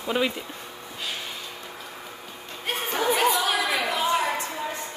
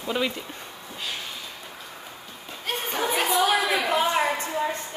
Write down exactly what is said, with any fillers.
What do we do?